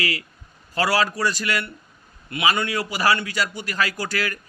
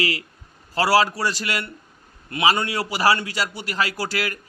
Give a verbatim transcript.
forward করেছিলেন মাননীয় প্রধান বিচারপতি হাইকোর্টের